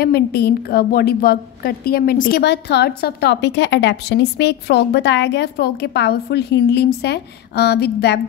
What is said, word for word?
Maintain body work करती है maintain. उसके बाद थर्ड सब टॉपिक है एडेप्शन। इसमें एक फ्रॉग बताया गया है। फ्रॉग के पावरफुल हिंड लिम्स हैं विद वेब